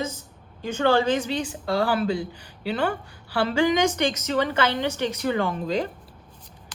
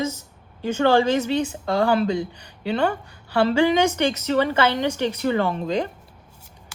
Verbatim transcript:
you should always be uh, humble. You know, humbleness takes you and kindness takes you a long way.